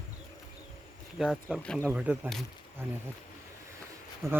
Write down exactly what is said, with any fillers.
जे आजकाल कोणाला भेटत नाही पाहण्यासाठी. बघा